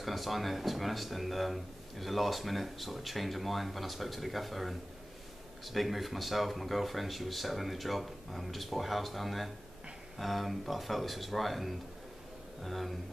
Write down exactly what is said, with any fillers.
Kind of signed there, to be honest, and um, it was a last minute sort of change of mind when I spoke to the gaffer, and it's a big move for myself. My girlfriend, she was settled in the job. Um, we just bought a house down there, um, but I felt this was right, and um,